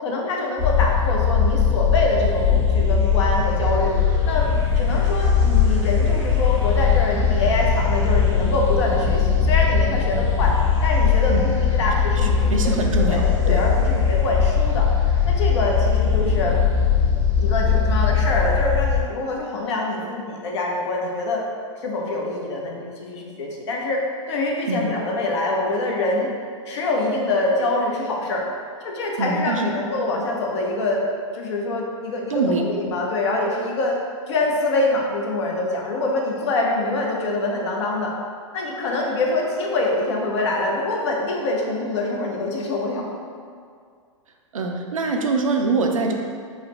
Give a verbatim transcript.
可能它就能够打破说你所谓的这种恐惧跟不安和焦虑。那只能说你人就是说活在这儿，你比 A I 强的就是你能够不断的学习，虽然你没他学得快，但是你学的东西大数据学习很重要，对，而不是你被灌输的。那这个其实就是一个挺重要的事儿了，就是说你如何去衡量你自己的价值观，你觉得是否是有意义的，那你就继续去学习。但是对于预见不了的未来，我觉得人持有一定的焦虑是好事儿，就这才是让你能够往下走的一个，就是说一个一个动力嘛，对，然后也是一个居安思危嘛，就中国人都讲，如果说你坐在这儿，你永远都觉得稳稳当当的，那你可能你别说机会有一天会不会来了，如果稳定被重复的时候，你都接受不了。嗯，那就是说，如果在这